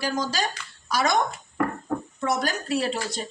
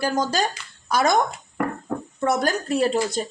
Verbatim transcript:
এর মধ্যে আরও প্রবলেম ক্রিয়েট হয়েছে।